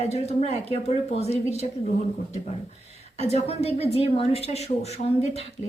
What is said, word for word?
তার জন্য তোমরা একে অপরের পজিটিভিটিটাকে গ্রহণ করতে পারো। আর যখন দেখবে যে মানুষটার সঙ্গে থাকলে